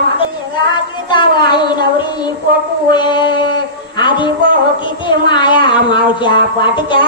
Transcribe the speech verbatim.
आधी किती माया मावच्या पाटच्या